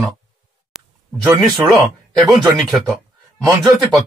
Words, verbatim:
ଯୋନି ଶୂଳ ଏବଂ ଯୋନି କ୍ଷତ ମଞ୍ଜୁଆତି